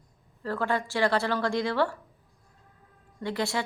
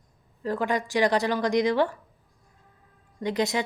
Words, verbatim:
এবার কটা চেরা কাঁচা লঙ্কা দিয়ে দেবো। গ্যাসে